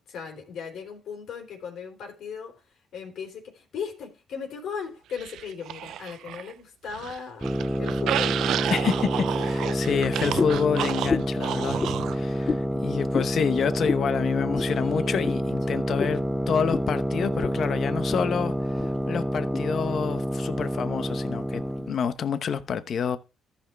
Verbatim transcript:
O sea, ya llega un punto en que cuando hay un partido empiece que, viste, que metió gol, que no sé qué, y yo, mira, a la que no le gustaba el fútbol. Sí, es que el fútbol engancha, la verdad. Y pues sí, yo estoy igual, a mí me emociona mucho y intento ver todos los partidos, pero claro, ya no solo los partidos súper famosos, sino que me gustan mucho los partidos